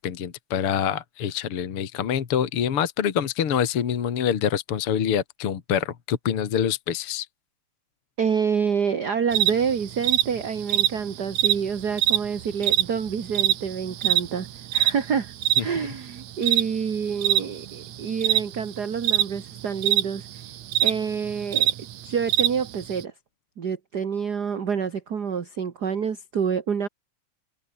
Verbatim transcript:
pendiente para echarle el medicamento y demás, pero digamos que no es el mismo nivel de responsabilidad que un perro. ¿Qué opinas de los peces? Eh, hablando de Vicente, a mí me encanta, sí, o sea, como decirle Don Vicente, me encanta. Y, y me encantan los nombres, están lindos. Eh, yo he tenido peceras. Yo he tenido, bueno, hace como cinco años tuve una